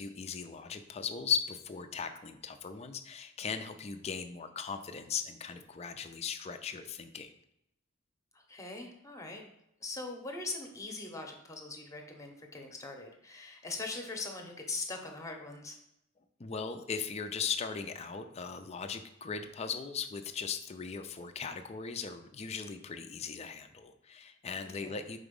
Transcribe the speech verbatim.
do easy logic puzzles before tackling tougher ones can help you gain more confidence and kind of gradually stretch your thinking. Okay, all right. So, what are some easy logic puzzles you'd recommend for getting started, especially for someone who gets stuck on the hard ones? Well, if you're just starting out, uh, logic grid puzzles with just three or four categories are usually pretty easy to handle. And they Okay. let you